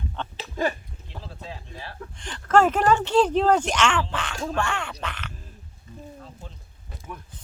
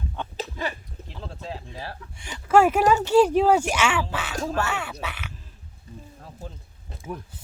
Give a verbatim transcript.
กินมันก็แซ่บอยู่แล้วคอยกำลังคิดอยู่ว่าสิอาปากหรือว่าอาปากเอาคน